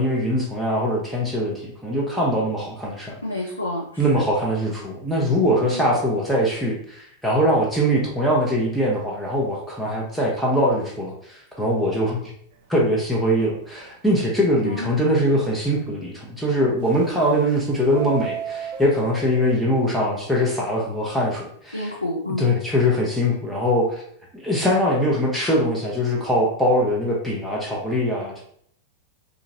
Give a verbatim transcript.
因为云层呀或者天气的问题，可能就看不到那么好看的山，没错，那么是。好看的日出。那如果说下次我再去，然后让我经历同样的这一遍的话，然后我可能还再也看不到日出了，可能我就特别心灰意冷。并且这个旅程真的是一个很辛苦的历程，就是我们看到那个日出觉得那么美，也可能是因为一路上确实洒了很多汗水，辛苦，对，确实很辛苦。然后山上也没有什么吃的东西啊，就是靠包里的那个饼啊、巧克力啊，